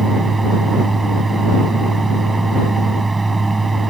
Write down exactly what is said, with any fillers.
(no speech)